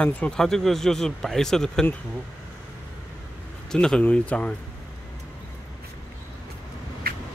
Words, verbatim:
看出它这个就是白色的喷涂，真的很容易脏哎。